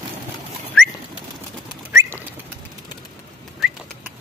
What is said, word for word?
(no speech)